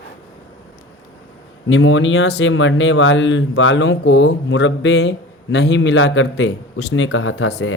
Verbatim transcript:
Pneumonia से मरने वाल वालों को मुरब्बे नहीं मिला करते, उसने कहा था शहर।